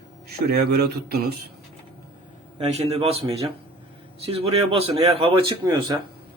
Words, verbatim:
Şuraya böyle tuttunuz. Ben şimdi basmayacağım. Siz buraya basın. Eğer hava çıkmıyorsa